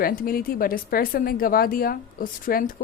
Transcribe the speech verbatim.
Strength मिली थी, but इस person ने गवा दिया उस स्ट्रेंथ को।